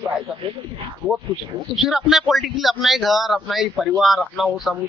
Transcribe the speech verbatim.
वो कुछ नहीं। तो फिर अपने पॉलिटिकली अपना ही घर, अपना ही परिवार, अपना वो सब